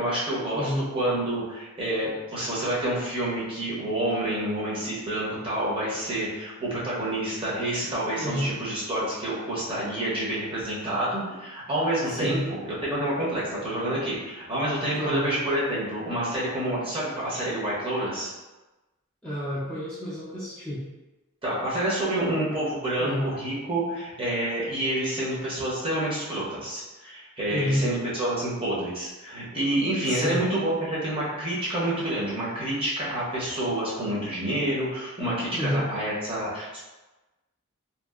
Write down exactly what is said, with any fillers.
Eu acho que eu gosto Uhum. quando, eh, se você vai ter um filme que o homem o homem cis branco, tal, vai ser o protagonista, esse talvez são os Uhum. tipos de histórias que eu gostaria de ver representado. Ao mesmo Sim. tempo, eu tenho uma complexa, tô jogando aqui. Ao mesmo tempo, quando eu Aham. vejo, por exemplo, uma série como sabe a série White Lotus? Hã, conheço, mas nunca assisti. Tá, a série é sobre um um povo branco Uhum. rico, eh, e eles sendo pessoas extremamente escrotas. Eh, eles Uhum. sendo pessoas, assim, podres. E, enfim, a série é Sim. muito boa porque tem uma crítica muito grande, uma crítica a pessoas com muito dinheiro, uma crítica Uhum. a essa